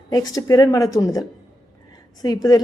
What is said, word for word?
Next பிறர் மன தூண்டுதல். ஸோ இப்போ